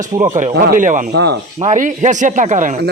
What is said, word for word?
પૂરો કર્યો બદલી લેવાનું મારી હેસિયતના કારણે